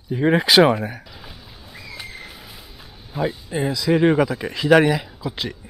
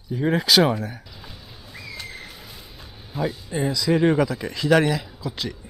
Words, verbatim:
リフレクションはね。はい、えー、清流ヶ岳、左ね、こっち。